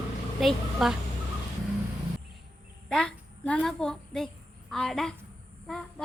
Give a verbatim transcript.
Day, വാ. ഡാ, നന്നാ പോ. ദേ, ആടാ.